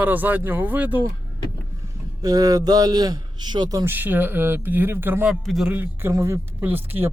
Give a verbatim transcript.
заднього виду. Далі, що там ще? Підігрів керма, підігрів кермові пелюстки.